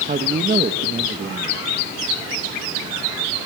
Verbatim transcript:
How do you know it?